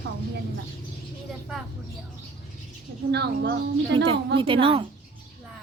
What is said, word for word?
ของเรียนนี่ล่ะมีแต่ป้าผู้เดียวมีแต่น้องบ่มีแต่น้องมีแต่น้อง